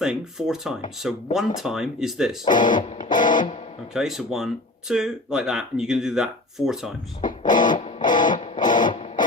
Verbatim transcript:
thing four times. So one time is this. Okay, so one, two, like that, and you're going to do that four times.